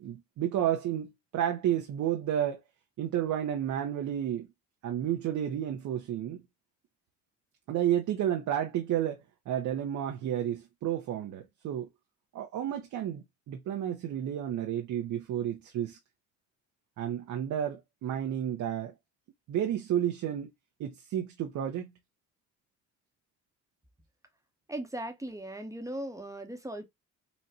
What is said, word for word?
because in practice both the intertwined and manually and mutually reinforcing. The ethical and practical uh, dilemma here is profound. So how how much can diplomacy rely on narrative before its risk and undermining the very solution it seeks to project? Exactly, and you know, uh, this all